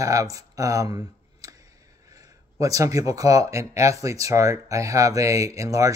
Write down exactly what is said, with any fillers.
have um, what some people call an athlete's heart. I have a enlarged